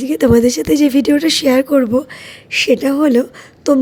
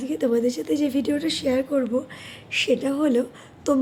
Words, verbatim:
আজকে তোমাদের সাথে যে ভিডিওটা শেয়ার করব সেটা হলো